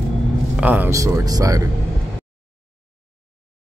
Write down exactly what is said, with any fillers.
Ah, I'm so excited.